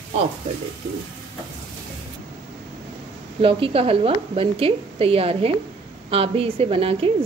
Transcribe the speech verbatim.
Of कर देती हूँ। लौकी का हलवा बनके तैयार है। आप भी इसे बना के